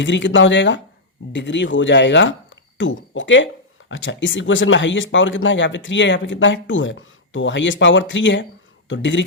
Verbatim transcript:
Degree कितना हो जाएगा, डिग्री हो जाएगा टू। ओके, अच्छा इस इक्वेशन में हाईएस्ट पावर कितना है, यहाँ पे थ्री है, यहाँ पे कितना है, टू है, तो हाईएस्ट पावर थ्री है, तो डिग्री